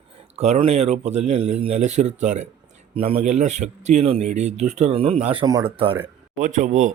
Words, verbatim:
ಕರುಣೆಯ ರೂಪದಲ್ಲಿ ನೆಲೆಸಿರುತ್ತಾರೆ. ನಮಗೆಲ್ಲ ಶಕ್ತಿಯನ್ನು ನೀಡಿ ದುಷ್ಟರನ್ನು ನಾಶ ಮಾಡುತ್ತಾರೆ. ವೋಚವೋ